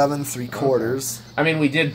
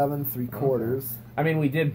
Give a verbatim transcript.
Seven three quarters. Okay. I mean, we did